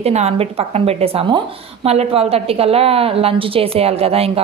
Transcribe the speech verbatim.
అయితే నానబెట్టి పక్కన పెట్టేసాము. మళ్ళీ ట్వెల్వ్ థర్టీ కల్లా లంచ్ చేసేయాలి కదా, ఇంకా